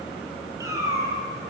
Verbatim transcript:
(no speech)